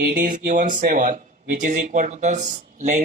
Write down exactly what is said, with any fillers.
it is given seven, which is equal to the length